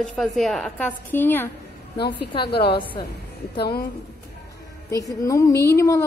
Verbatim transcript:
de fazer a casquinha não ficar grossa. Então, tem que, no mínimo,